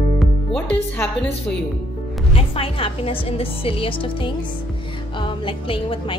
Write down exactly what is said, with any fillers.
What is happiness for you? I find happiness in the silliest of things, um, like playing with my